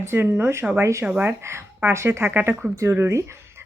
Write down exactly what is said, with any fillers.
জন্য সবাই সবার পাশে থাকাটা খুব জরুরি।